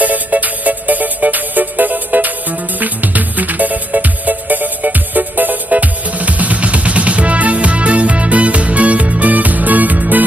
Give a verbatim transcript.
(no speech)